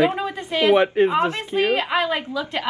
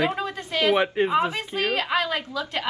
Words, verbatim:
I don't know what this is. What is Obviously, this cute? I like looked it up.